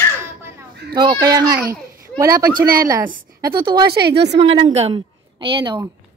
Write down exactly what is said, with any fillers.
Oo, kaya nga eh. Wala pang tsinelas. Natutuwa siya eh, doon sa mga langgam. Ayan o.